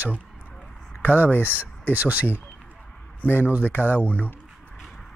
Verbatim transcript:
Cada vez, eso sí, menos de cada uno.